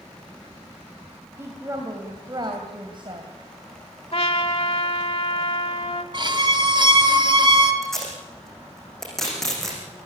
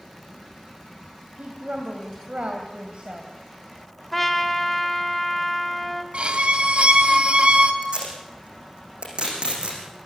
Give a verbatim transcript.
He grumbled and growled to himself.